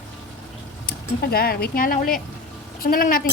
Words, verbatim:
Ang tagal. Wait nga lang uli. So na lang natin